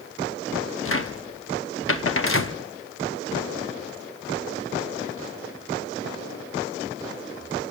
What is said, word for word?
(no speech)